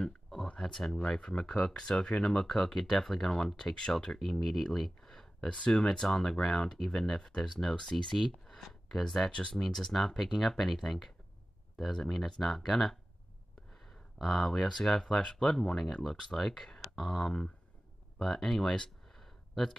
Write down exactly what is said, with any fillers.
Oh, that's in right for McCook. So if you're in a McCook, you're definitely going to want to take shelter immediately. Assume it's on the ground, even if there's no C C, because that just means it's not picking up anything. Doesn't mean it's not gonna. Uh, we also got a flash flood warning, it looks like. Um, but anyways, let's